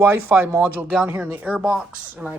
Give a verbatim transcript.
Wi-Fi module down here in the airbox, and I